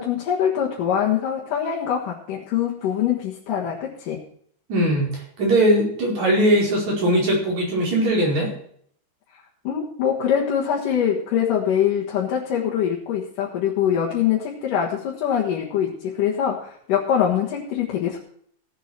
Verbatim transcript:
좀 책을 더 좋아하는 성, 성향인 것 같긴, 그 부분은 비슷하다, 그치? 음, 근데 좀 발리에 있어서 종이책 보기 좀 힘들겠네? 음, 뭐, 그래도 사실, 그래서 매일 전자책으로 읽고 있어. 그리고 여기 있는 책들을 아주 소중하게 읽고 있지. 그래서 몇 권 없는 책들이 되게 소-